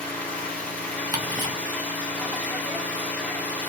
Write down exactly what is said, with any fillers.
(no speech)